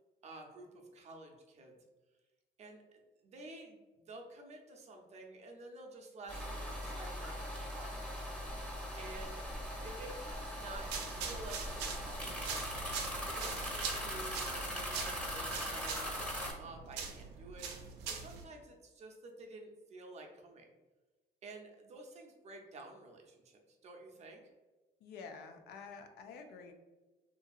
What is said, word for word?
a group of college kids, and they they'll commit to something and then they'll just let it decide not to try. And it makes me just not feel like I don't have to give up, I can't do it. But sometimes it's just that they didn't feel like coming. And those things break down relationships, don't you think? Yeah, I I agree.